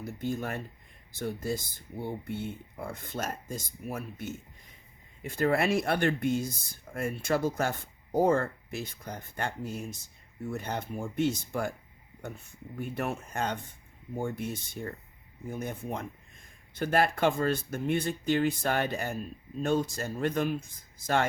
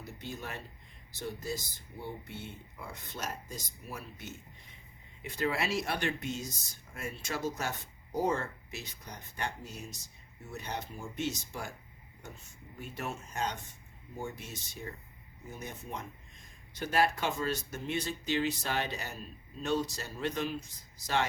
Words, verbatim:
the B line, so this will be our flat, this one B. If there were any other B's in treble clef or bass clef, that means we would have more B's, but we don't have more B's here. We only have one. So that covers the music theory side and notes and rhythms side.